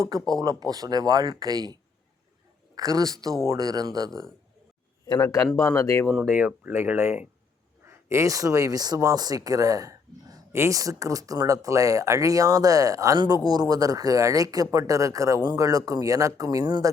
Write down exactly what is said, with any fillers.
பவுல் அப்போஸ்தலனுடைய வாழ்க்கை கிறிஸ்துவோடு இருந்தது. எனக்கு அன்பான தேவனுடைய பிள்ளைகளே, இயேசுவை விசுவாசிக்கிற, இயேசு கிறிஸ்துவினிடத்தில் அழியாத அன்பு கூறுவதற்கு அழைக்கப்பட்டிருக்கிற உங்களுக்கும் எனக்கும் இந்த